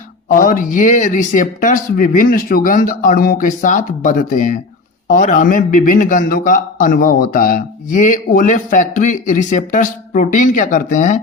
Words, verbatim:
और ये रिसेप्टर्स विभिन्न सुगंध अणुओं के साथ बंधते हैं और हमें विभिन्न गंधों का अनुभव होता है। ये ओलेफैक्टरी रिसेप्टर्स प्रोटीन क्या करते हैं,